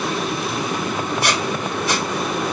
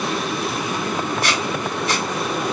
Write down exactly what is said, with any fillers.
(no speech)